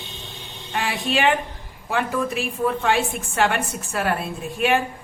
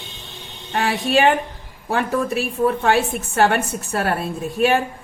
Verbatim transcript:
Uh, here one, two, three, four, five, six, seven, six are arranged. Here